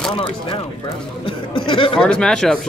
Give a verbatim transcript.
Monarch's down, bro. Hardest matchup.